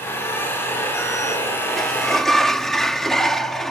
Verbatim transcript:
(no speech)